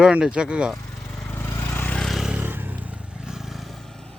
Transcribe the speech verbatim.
చూడండి చక్కగా